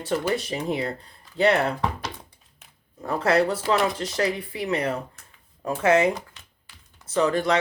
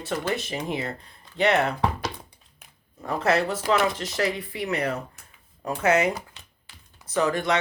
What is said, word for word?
Intuition here. Yeah. Okay, what's going on with your shady female? Okay. So, this like